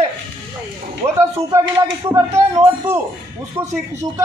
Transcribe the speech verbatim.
वो तो सूखा गीला किसको करते हैं? नोट तू उसको सूखा